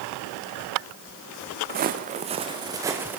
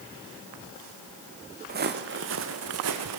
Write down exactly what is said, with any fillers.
(no speech)